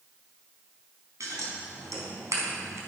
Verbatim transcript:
(no speech)